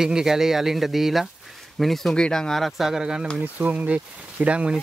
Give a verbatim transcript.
ඉංගේ කැලේ යලින්ට දීලා මිනිස්සුන්ගේ ඉඩම් ආරක්ෂා කරගන්න මිනිස්සුන්ගේ ඉඩම්